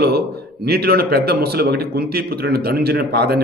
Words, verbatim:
నీటిలోని పెద్ద ముసలి ఒకటి కుంతిపుత్రుని ధనుంజయుని పాదాన్ని